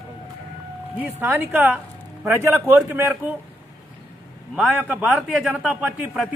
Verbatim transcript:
ఈ స్థానిక ప్రజల కోరిక మేరకు మా యొక్క భారతీయ జనతా పార్టీ ప్రతి